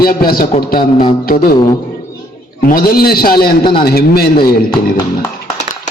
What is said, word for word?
ವಿದ್ಯಾಭ್ಯಾಸ ಕೊಡ್ತಾ ಅನ್ನೋಂಥದ್ದು ಮೊದಲನೇ ಶಾಲೆ ಅಂತ ನಾನು ಹೆಮ್ಮೆಯಿಂದ ಹೇಳ್ತೀನಿ ಇದನ್ನ.